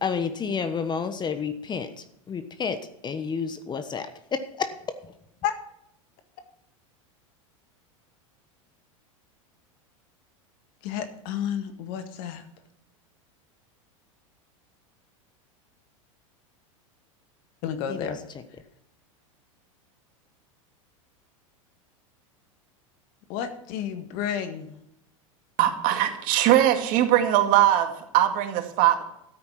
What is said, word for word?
I mean, T M Ramon said repent. Repent and use WhatsApp. Get on WhatsApp. I'm gonna go he there. Check it. What do you bring? Uh, Trish, you bring the love. I'll bring the spotlight.